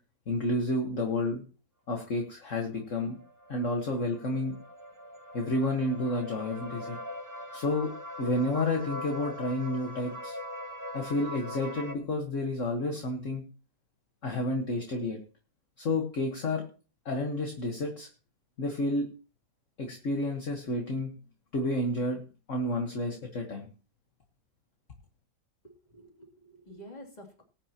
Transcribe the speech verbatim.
inclusive the world of cakes has become, and also welcoming everyone into the joy of dessert. So whenever I think about trying new types, I feel excited because there is always something I haven't tasted yet. So cakes are aren't just desserts; they feel experiences waiting to be enjoyed on one slice at a time. Yes, of course.